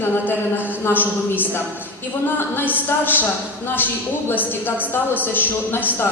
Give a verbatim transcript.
на теренах нашого міста. І вона найстарша в нашій області, так сталося, що найстарша.